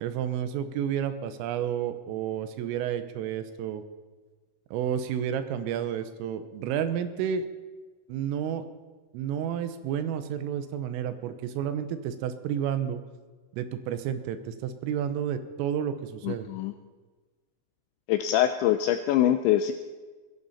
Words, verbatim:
El famoso qué hubiera pasado o si hubiera hecho esto o si hubiera cambiado esto. Realmente no, no es bueno hacerlo de esta manera porque solamente te estás privando de tu presente, te estás privando de todo lo que sucede. Ujú. Exacto, exactamente. Sí,